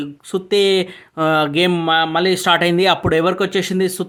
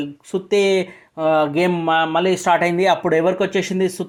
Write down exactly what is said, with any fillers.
సుత్తి గేమ్ మళ్ళీ స్టార్ట్ అయింది. అప్పుడు ఎవరికి వచ్చేసింది